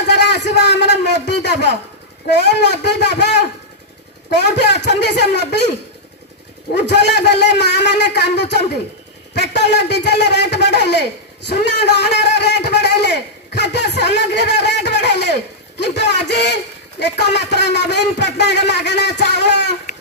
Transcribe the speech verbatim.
आसवा आमर मोदी दब को मोदी दब कौटी अच्छा से मोदी उज्ज्वला देले माँ मैंने कांदुंट पेट्रोल डीजेल रेट बढ़ाइले सुना गहनार रेट बढ़ाइले खाद्य सामग्री रेट बढ़ाइले किंतु आज एकमात्र नवीन पट्टनायक मागणा चाउल